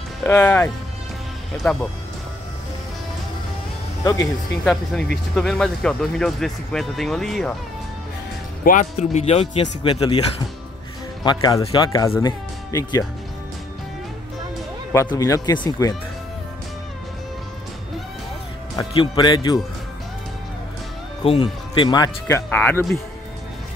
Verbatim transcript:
Ai, mas tá bom. Então, guerreiros, quem tá pensando em investir, tô vendo mais aqui, ó, dois milhões duzentos e cinquenta tem um ali, ó. quatro milhões e quinhentos e cinquenta ali, ó. Uma casa, acho que é uma casa, né? Vem aqui, ó. quatro milhões e quinhentos e cinquenta. Aqui um prédio com temática árabe.